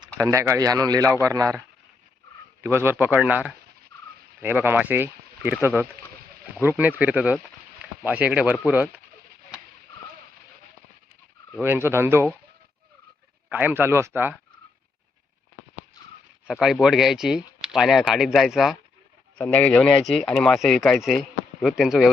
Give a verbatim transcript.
संध्याकाळी आणून लिलाव करणार, दिवसभर पकडणार. हे बघा मासे फिरतातच, ग्रुपनेच फिरतातच. मासे इकडे भरपूर आहेत. हो यांचा धंदो कायम चालू असता. सकाळी बोट घ्यायची, पाण्या खाडीत जायचा, संध्याकाळी घेऊन यायची आणि मासे विकायचे. ह्यो त्यांचा व्यवसाय.